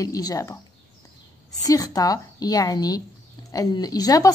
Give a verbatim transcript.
الإجابة. سيغتا يعني الإجابة